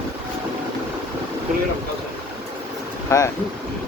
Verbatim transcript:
হ্যাঁ